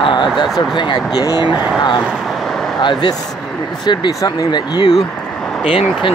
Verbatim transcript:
uh, that sort of thing again. Um, uh, this should be something that you, in